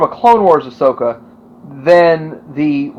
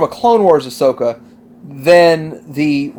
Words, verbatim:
a Clone Wars Ahsoka than the